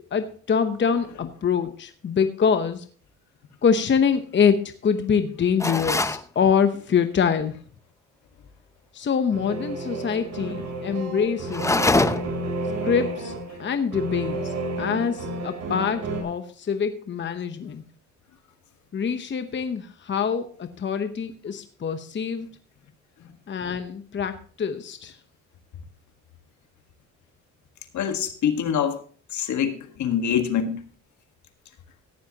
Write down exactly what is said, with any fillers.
a top down approach because questioning it could be dangerous or futile. So, modern society embraces scripts and debates as a part of civic management, reshaping how authority is perceived and practiced. Well, speaking of civic engagement,